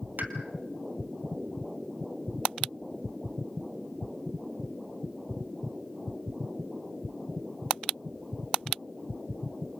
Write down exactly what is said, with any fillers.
(no speech)